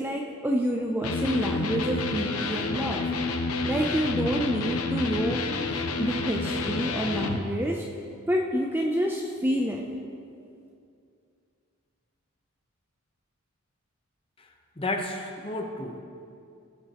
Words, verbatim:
like a universal language of beauty and love. Like you don't need to know the history or language, but you can just feel it. That's so true.